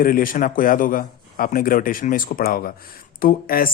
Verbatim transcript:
Relation आपको याद होगा, आपने ग्रेविटेशन में इसको पढ़ा होगा। तो ऐसे